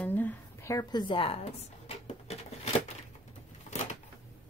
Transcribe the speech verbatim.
Pear Pizzazz.